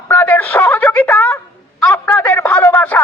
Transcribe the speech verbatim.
আপনাদের সহযোগিতা, আপনাদের ভালোবাসা।